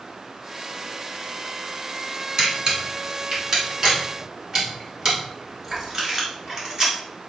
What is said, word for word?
(no speech)